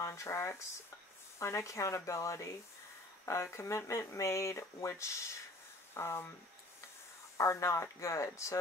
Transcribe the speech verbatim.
contracts, unaccountability, uh, commitment made which um, are not good. So